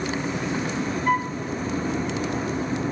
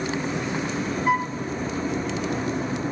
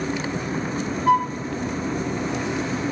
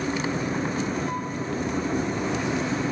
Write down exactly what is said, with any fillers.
(no speech)